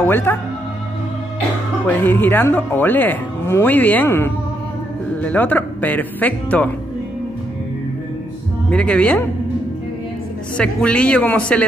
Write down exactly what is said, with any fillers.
Vuelta. Puedes ir girando. ¡Ole! Muy bien. El otro. Perfecto. Mire qué bien. Ese culillo como se le